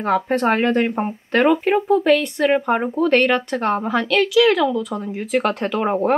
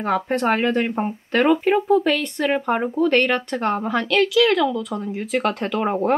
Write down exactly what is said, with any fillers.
제가 앞에서 알려드린 방법대로 피로포 베이스를 바르고 네일 아트가 아마 한 일주일 정도 저는 유지가 되더라고요.